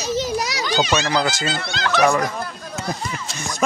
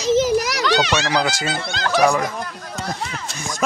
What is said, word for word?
Papa ini makan sini, kalau